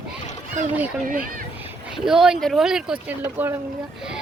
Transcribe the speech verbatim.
கடவுளே கடவுளே ஐயோ இந்த ரோலர் கோஸ்டரில் போட முடியாது.